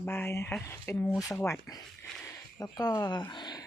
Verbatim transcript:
บายนะคะเป็นงูสวัสด์แล้วก็